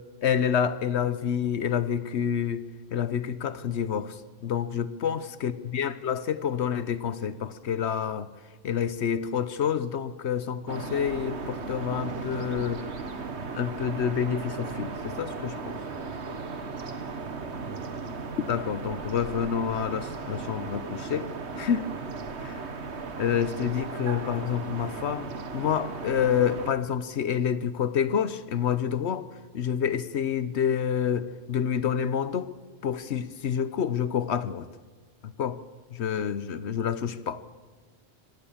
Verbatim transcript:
Elle, elle a, elle a, vi- elle a vécu, elle a vécu quatre divorces. Donc, je pense qu'elle est bien placée pour donner des conseils parce qu'elle a, elle a essayé trop de choses. Donc, euh, son conseil portera un peu, un peu de bénéfice ensuite. C'est ça ce que je pense. D'accord. Donc, revenons à la, la chambre à coucher. Euh, je te dis que, par exemple, ma femme, moi, euh, par exemple, si elle est du côté gauche et moi du droit, je vais essayer de, de lui donner mon dos pour si, si je cours, je cours à droite. D'accord? Je, je, je la touche pas.